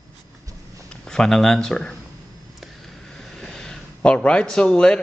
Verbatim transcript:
Final answer. All right, so let